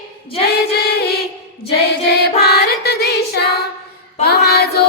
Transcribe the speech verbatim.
जय जय हे जय जय भारत देशा, पहा जो